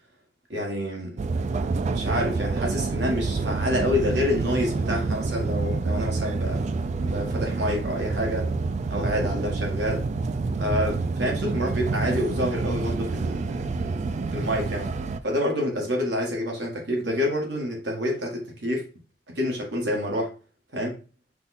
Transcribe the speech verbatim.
يعني مش عارف يعني حاسس إنها مش فعّالة أوي، ده غير الnoise بتاعها مثلًا لو لو أنا مثلًا ب ب فاتح مايك أو أي حاجة أو قاعد على اللاب شغال، آآ فاهم، صوت المروحة بيبقى عالي وظاهر أوي برضه في ال في المايك يعني، فده برضه من الأسباب اللي عايز أجيبه عشان التكييف، ده غير برضه إن التهوية بتاعة التكييف أكيد مش هتكون زي المروحة، فاهم؟